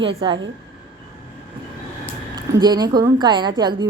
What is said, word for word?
घ्यायचं आहे, जेणेकरून काय ना ते अगदी